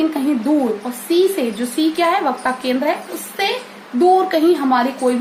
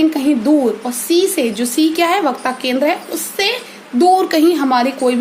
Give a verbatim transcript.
कहीं दूर, और सी से, जो सी क्या है वक्ता केंद्र है, उससे दूर कहीं हमारी कोई